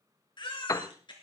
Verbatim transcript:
(no speech)